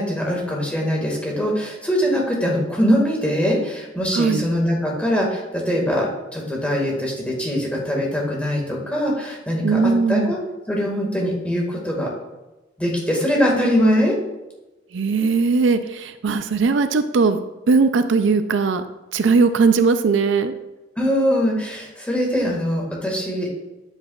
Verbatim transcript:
っていうのがあるかもしれないですけど、そうじゃなくて、あの、好みで、もしそはい。の中から、例えばちょっとダイエットしててチーズが食べたくないとか、何うーかあったら、ん。それをほんとに言うことができて、それが当たり前。へえ。わ、それはちょっと文化というか、違いを感じますね。うーん。それであの、私